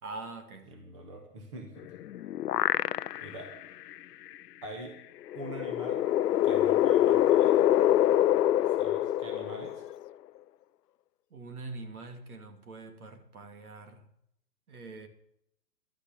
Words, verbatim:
Ah, ok. Y el dolor. Mira, hay un animal que no puede parpadear. ¿Sabes qué animal es? Un animal que no puede parpadear. Eh,